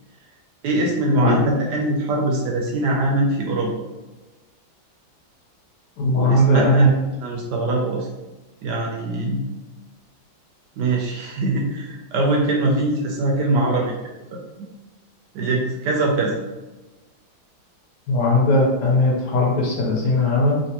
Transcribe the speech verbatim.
إيه اسم المعاهدة اللي أنهت حرب الثلاثين عامًا في أوروبا؟ واسمها المعاهدة أنا مستغربه أصلًا، يعني ماشي أول كلمة فيه تحسّها كلمة عربي كده، ف هي كذا وكذا. المعاهدة أنهت حرب الثلاثين عامًا.